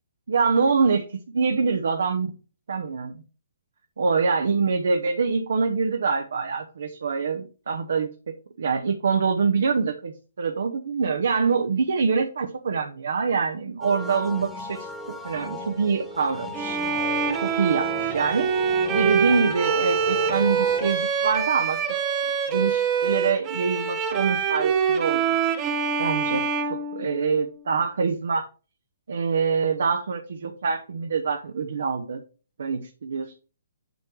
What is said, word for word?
Ya Nolan'ın etkisi diyebiliriz. Adam muhteşem yani. O yani IMDb'de ilk ona girdi galiba ya Karaşova'ya. Daha da yüksek yani ilk onda olduğunu biliyorum da kaç sırada olduğunu bilmiyorum. Yani o- bir kere yönetmen çok önemli ya. Yani orada onun bakış açısı çok önemli. Çok iyi kavramış. Çok iyi yapmış yani. Bir de dediğim gibi evet, Batman'in bir sevgisi vardı ama çok geniş kitlelere yayılması onun sayesinde oldu. Bence çok e, daha karizma. E, daha sonraki Joker filmi de zaten ödül aldı. Phoenix biliyorsun.